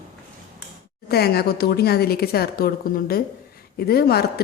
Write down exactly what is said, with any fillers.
തേങ്ങ കൊത്തുകൂടി ഞാൻ അതിലേക്ക് ചേർത്ത് കൊടുക്കുന്നുണ്ട്. ഇത് വറുത്ത്